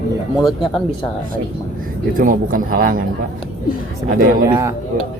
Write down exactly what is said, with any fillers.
Mulutnya kan bisa kayak itu mah bukan halangan, Pak. Ada yang lebih